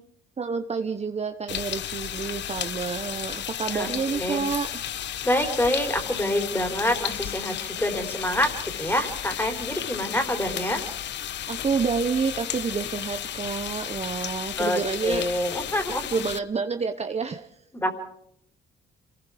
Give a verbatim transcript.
Selamat pagi juga Kak dari sini sama. Apa kabarnya nih Oke. Kak? Baik-baik, aku baik banget, masih sehat juga dan semangat gitu ya. Kakaknya sendiri gimana kabarnya? Aku baik, aku juga sehat Kak. Wah, kedengarannya Oke. semangat banget ya Kak ya. Bak